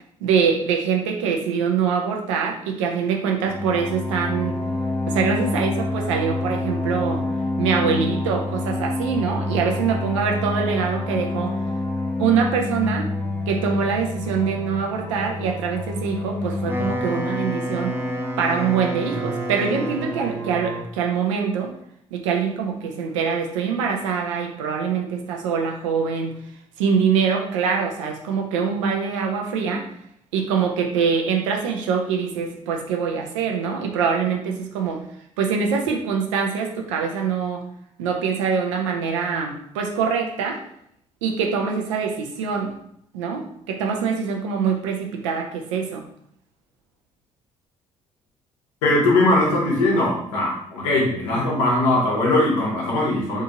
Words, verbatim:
de, de gente que decidió no abortar y que a fin de cuentas por eso están, o sea, gracias a eso pues salió, por ejemplo, mi abuelito, cosas así, ¿no? Y a veces me pongo a ver todo el legado que dejó una persona que tomó la decisión de no abortar y a través de ese hijo pues fue como que una bendición para un buen de hijos. Pero yo entiendo que al, que, al, que al momento de que alguien como que se entera de estoy embarazada y probablemente está sola, joven, sin dinero, claro, o sea, es como que un balde de agua fría y como que te entras en shock y dices, pues, ¿qué voy a hacer, no? Y probablemente eso es como, pues en esas circunstancias tu cabeza no, no piensa de una manera, pues, correcta y que tomas esa decisión, ¿no? Que tomas una decisión como muy precipitada, ¿qué es eso? Pero tú mismo lo estás diciendo, o sea, ok, estás comparando a tu abuelo y con razón y son